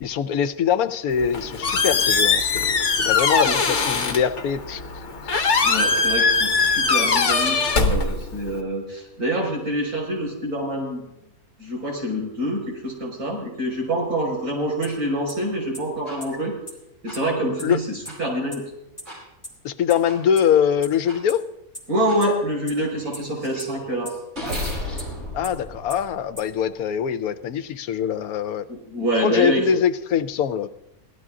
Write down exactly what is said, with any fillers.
Ils sont, les Spider-Man, c'est, ils sont super ces jeux. Hein. C'est, c'est vraiment la sensation du V R P. Ouais, c'est vrai qu'ils sont super dynamiques. Euh, D'ailleurs, j'ai téléchargé le Spider-Man, je crois que c'est le deux, quelque chose comme ça, et que j'ai pas encore vraiment joué. Je l'ai lancé, mais j'ai pas encore vraiment joué. Et c'est vrai que comme tu le... dis, c'est super dynamique. Le Spider-Man deux, euh, le jeu vidéo ? Ouais, ouais, le jeu vidéo qui est sorti sur P S cinq là. Ah d'accord, ah bah il doit être, oui, il doit être magnifique ce jeu-là. Ouais, je crois que j'avais vu des extraits, il me semble.